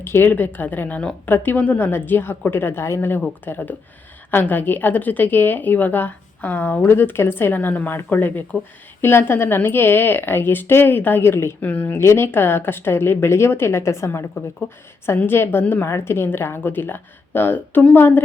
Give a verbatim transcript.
ಕೇಳಬೇಕಾದ್ರೆ ನಾನು ಪ್ರತಿಯೊಂದು ನನ್ನ ಅಜ್ಜಿ ಹಾಕ್ಕೊಟ್ಟಿರೋ ದಾರಿನಲ್ಲೇ ಹೋಗ್ತಾ ಇರೋದು. ಹಂಗಾಗಿ ಅದ್ರ ಜೊತೆಗೆ ಇವಾಗ ಉಳಿದದ ಕೆಲಸ ಎಲ್ಲ ನಾನು ಮಾಡ್ಕೊಳ್ಳೇಬೇಕು. ಇಲ್ಲಾಂತಂದರೆ ನನಗೆ ಎಷ್ಟೇ ಇದಾಗಿರಲಿ, ಏನೇ ಕ ಕಷ್ಟ ಇರಲಿ, ಬೆಳಿಗ್ಗೆ ಹೊತ್ತು ಎಲ್ಲ ಕೆಲಸ ಮಾಡ್ಕೋಬೇಕು. ಸಂಜೆ ಬಂದು ಮಾಡ್ತೀನಿ ಅಂದರೆ ಆಗೋದಿಲ್ಲ. ತುಂಬ ಅಂದರೆ